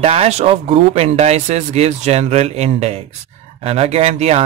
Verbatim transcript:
dash of group indices gives general index. And again the